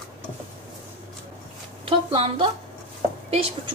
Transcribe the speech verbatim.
Toplamda beş buçuk